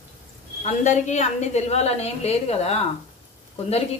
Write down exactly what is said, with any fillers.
అందరికీ అన్ని తెలియాలని ఏం లేదు కదా, కొందరికి